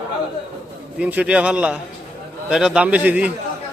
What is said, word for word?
তিনশো টাকা পাল্লা, তাই এটার দাম বেশি দি।